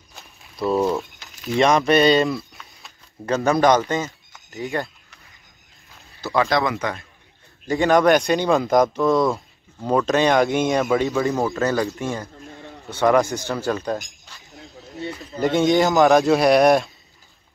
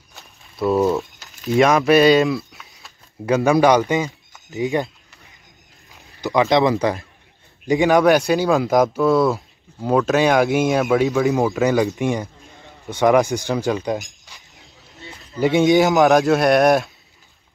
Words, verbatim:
तो यहाँ पे गंदम डालते हैं, ठीक है, तो आटा बनता है। लेकिन अब ऐसे नहीं बनता, अब तो मोटरें आ गई हैं, बड़ी बड़ी मोटरें लगती हैं, तो सारा सिस्टम चलता है। लेकिन ये हमारा जो है